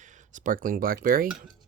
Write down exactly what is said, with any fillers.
Sparkling Blackberry,